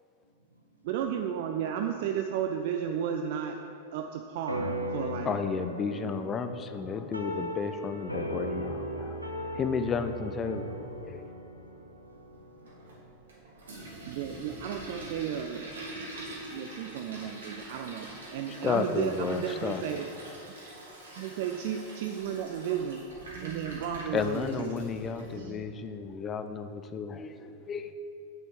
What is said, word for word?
But don't get me wrong. Yeah, I'm gonna say this whole division was not up to par for like. Oh yeah, Bijan Robinson, that dude the best running back right now. Him and Jonathan Taylor. Yeah, I don't think they uh, yeah, Chiefs on that back. I don't know. And, Stop and it, bro. Stop. Say, I'm gonna say Chiefs, Chiefs win that division, and then Broncos. Atlanta winning y'all division, y'all number two.